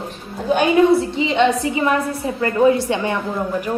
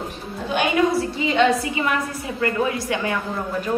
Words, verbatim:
ꯑꯗꯣ ꯑꯩꯅ ꯍꯧꯖꯤꯛꯀꯤ ꯁꯤꯒꯤ ꯃꯥꯁꯤ ꯁꯦꯄꯔꯦꯠ ꯑꯣꯏꯔꯤꯁꯦ ꯃꯌꯥꯝ ꯎꯔꯝꯒꯗ꯭ꯔꯣ